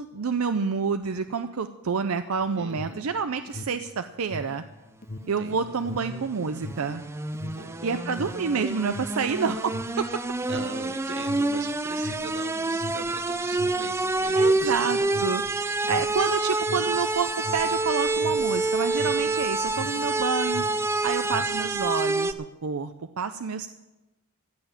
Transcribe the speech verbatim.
do meu mood, de como que eu tô, né? Qual é o momento. Geralmente, sexta-feira, eu vou tomo banho com música. E é pra dormir mesmo, não é pra sair, não. Não, eu entendo, mas não precisa da música pra todos os momentos. Exato. É, quando, tipo, quando o meu corpo pede, eu coloco uma música. Mas geralmente é isso. Eu tomo meu banho, aí eu passo meus olhos do corpo, passo meus